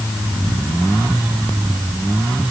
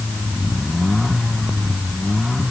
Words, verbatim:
(no speech)